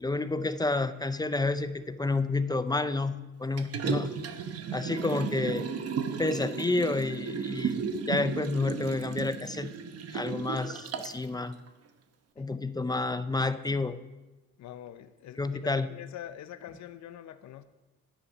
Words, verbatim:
Lo único que estas canciones a veces que te ponen un poquito mal, ¿no? Ponen un poquito así como que pensativo y, y ya después mejor tengo que cambiar el cassette. Algo más así, más, un poquito más, más activo. Vamos, es, ¿qué tal? Esa, esa canción yo no la conozco.